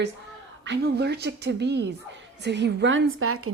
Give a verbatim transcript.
I'm allergic to bees. So he runs back and